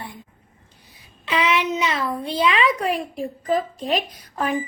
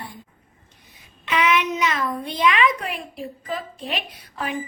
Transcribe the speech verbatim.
And now we are going to cook it on